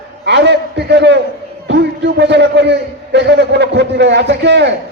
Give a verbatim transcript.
আরেকটি কেন দুইটি উপজেলা করে এখানে কোনো ক্ষতি নাই আছে কে?